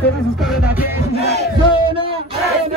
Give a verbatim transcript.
This is coming again.